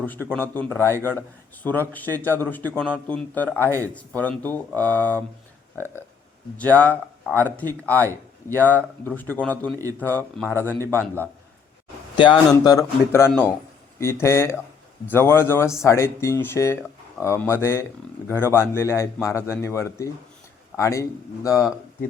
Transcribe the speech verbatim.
दृष्टिकोनातून रायगड सुरक्षेच्या दृष्टिकोनातून तर आहेच, परंतु ज्या आर्थिक आय या दृष्टिकोनातून इथं महाराजांनी बांधला. त्यानंतर मित्रांनो इथे जवळजवळ साडेतीनशे मध्ये घरं बांधलेले आहेत महाराजांनी वरती, आणि तिथं